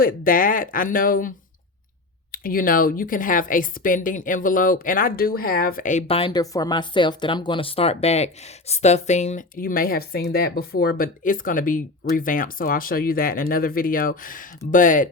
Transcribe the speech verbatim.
With that, I know, you know, you can have a spending envelope, and I do have a binder for myself that I'm going to start back stuffing. You may have seen that before, but it's going to be revamped, so I'll show you that in another video. But